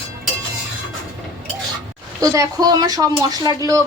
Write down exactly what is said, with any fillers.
তো দেখো আমার সব মশলাগুলো